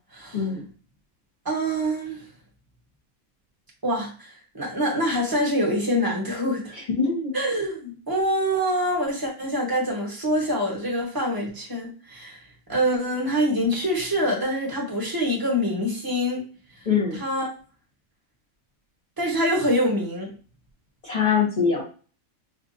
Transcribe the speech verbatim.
嗯。嗯。哇，那那那还算是有一些难度的。哇，我想想该怎么缩小我的这个范围圈。嗯，他已经去世了，但是他不是一个明星，嗯，他，但是他又很有名。超级有。